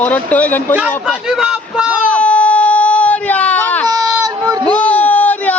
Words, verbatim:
ओरडतोय Ganpati Bappa.